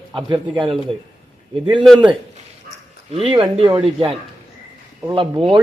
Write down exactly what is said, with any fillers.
അഭ്യർത്ഥിക്കാനുള്ളത്, ഇതിൽ നിന്ന് ഈ വണ്ടി ഓടിക്കാൻ ഉള്ള ബോൾ